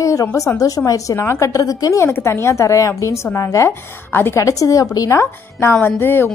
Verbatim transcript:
ரொம்ப சந்தோஷமாயிருச்சு. நான் கட்டுறதுக்குன்னு எனக்கு தனியாக தரேன் அப்படின்னு சொன்னாங்க. அது கிடைச்சிது அப்படின்னா நான் வந்து